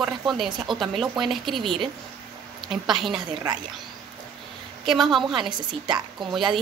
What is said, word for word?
correspondencia o también lo pueden escribir en páginas de raya. ¿Qué más vamos a necesitar? Como ya dije,